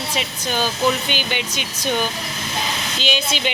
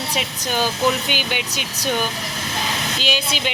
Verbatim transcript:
sets, kulfi bedsheets, AC bed